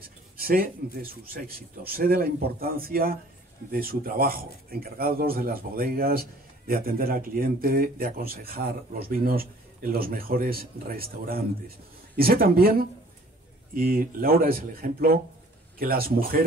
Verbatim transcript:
Sé de sus éxitos, sé de la importancia de su trabajo, encargados de las bodegas, de atender al cliente, de aconsejar los vinos en los mejores restaurantes. Y sé también, y Laura es el ejemplo, que las mujeres